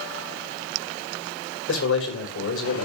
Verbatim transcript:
This relation, therefore, is one